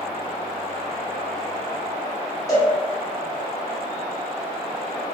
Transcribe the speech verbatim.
(no speech)